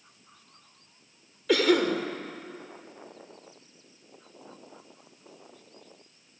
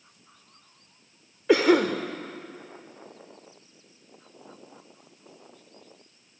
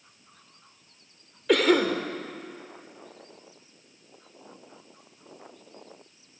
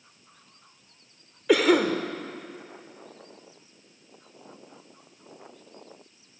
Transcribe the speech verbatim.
(no speech)